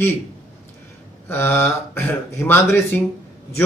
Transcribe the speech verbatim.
कि हिमाद्री सिंह